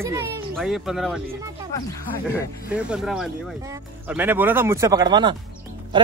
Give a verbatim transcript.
भाई ये पंद्रह वाली है, ये पंद्रह वाली है भाई। और मैंने बोला था मुझसे पकड़वाना, अरे